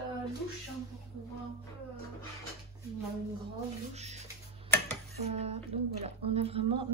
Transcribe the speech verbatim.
Euh, douche, hein, pour qu'on voit un peu. Euh, on a une grande douche. Euh, donc voilà, on a vraiment